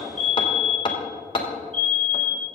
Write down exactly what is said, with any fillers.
(no speech)